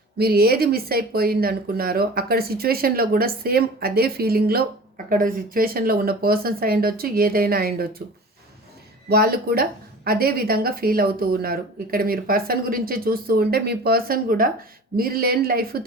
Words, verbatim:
మీరు ఏది మిస్ అయిపోయింది అనుకున్నారో అక్కడ సిచ్యువేషన్లో కూడా సేమ్ అదే ఫీలింగ్లో అక్కడ సిచ్యువేషన్లో ఉన్న పర్సన్స్ అయ్యుండొచ్చు, ఏదైనా అయ్యుండొచ్చు, వాళ్ళు కూడా అదే విధంగా ఫీల్ అవుతూ ఉన్నారు. ఇక్కడ మీరు పర్సన్ గురించి చూస్తూ ఉంటే మీ పర్సన్ కూడా మీరు లేని లైఫ్